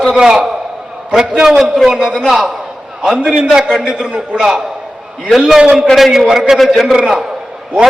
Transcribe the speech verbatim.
ಪ್ರಜ್ಞಾವಂತರು ಅನ್ನೋದನ್ನ ಅಂದಿನಿಂದ ಕಂಡಿದ್ರು ಕೂಡ ಎಲ್ಲೋ ಒಂದ್ ಕಡೆ ಈ ವರ್ಗದ ಜನರನ್ನ